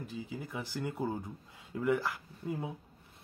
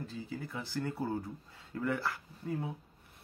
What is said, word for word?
di kini kan sí ní Kòròdú ibi le ah mi mo